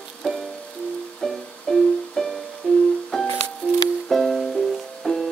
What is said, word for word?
(no speech)